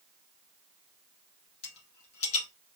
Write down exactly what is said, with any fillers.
(no speech)